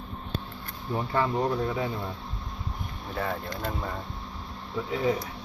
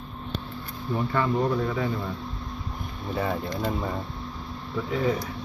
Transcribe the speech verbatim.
โยนข้ามรั้วไปเลยก็ได้นี่หว่าไม่ได้เดี๋ยวนั่นมาตัวเอ